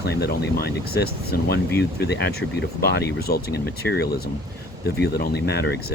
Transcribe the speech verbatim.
claim that only mind exists, and one viewed through the attribute of body, resulting in materialism, the view that only matter exists.